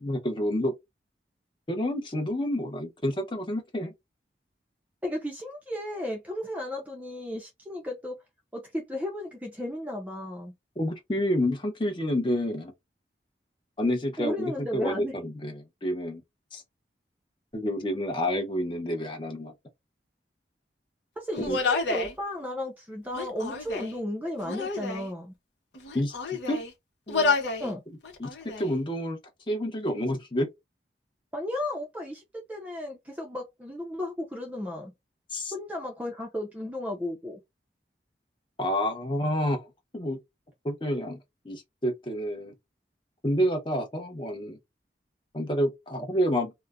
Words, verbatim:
그러니까 중독 그런 중독은 뭐 난 괜찮다고 생각해. 그러니까 그게 신기해. 평생 안 하더니 시키니까 또 어떻게 또 해 보니까 그게 재밌나 봐. 어 그치. 몸이 상쾌해지는데 안 했을 때하고 우리는 했을 근데 때 왜 안 완전 해? 다른데 우리는 근데 우리는 알고 있는데 왜 안 하는 거야. 사실 What are 이십 대 they? 오빠랑 나랑 둘 다 What are 엄청 they? 운동 은근히 많이 What are they? 했잖아. What are 이십 대 때? they? What are they? 어. What are 이십 대 때 they? 운동을 딱히 해본 적이 없는 것 같은데? 아니야. 오빠 이십 대 때는 계속 막 운동도 하고 그러더만. 혼자 막 거기 가서 운동하고 오고. 아. 뭐 그렇게 그냥 이십 대 때는 군대 갔다 와서 뭐 한 한 달에 아 하루에 막